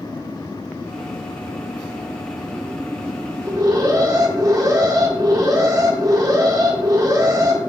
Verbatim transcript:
(no speech)